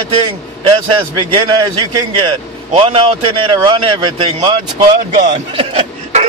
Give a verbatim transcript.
I think that's as beginner as you can get. One out in it to run everything. Mod Squad gone.